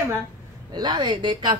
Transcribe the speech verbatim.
la de, de café.